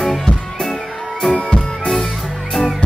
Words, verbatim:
(no speech)